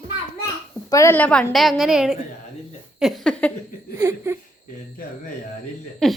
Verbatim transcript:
ഇപ്പോഴല്ല, പണ്ടേ അങ്ങനെയാണ്.